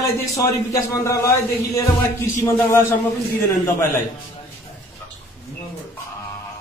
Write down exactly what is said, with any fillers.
शहरी विकास मन्त्रालयदेखि लिएर कृषि मन्त्रालयसम्म पनि दिँदैनन् तपाईलाई।